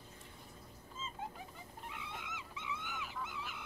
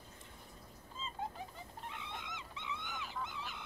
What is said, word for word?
(no speech)